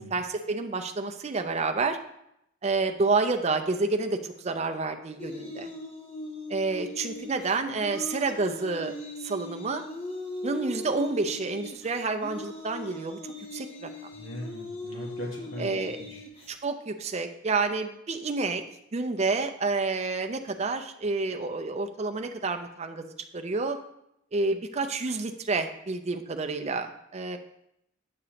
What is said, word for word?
felsefenin başlamasıyla beraber, eee, doğaya da gezegene de çok zarar verdiği yönünde. Eee, çünkü neden? Eee, sera gazı salınımının yüzde on beşi endüstriyel hayvancılıktan geliyor. Bu çok yüksek bir rakam. Hımm. Evet, gerçekten Eee, yüksekmiş. çok yüksek. Yani bir inek günde, eee, ne kadar, eee, o ortalama ne kadar metan gazı çıkarıyor? Eee, birkaç yüz litre bildiğim kadarıyla. Eee